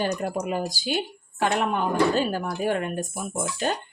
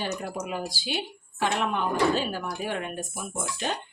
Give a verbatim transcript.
இருக்கிற பொருளை வச்சு கடலை மாவு வந்து இந்த மாதிரி ஒரு ரெண்டு ஸ்பூன் போட்டு